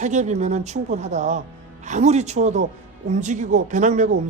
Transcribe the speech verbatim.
세 겹이면 충분하다. 아무리 추워도 움직이고 배낭 메고 움직이고